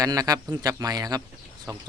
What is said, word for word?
กันนะครับเพิ่งจับใหม่นะครับสองตัว